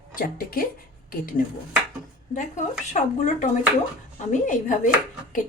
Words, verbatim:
চারটেকে কেটে নেব। দেখো সবগুলো টমেটো আমি এইভাবে কেটে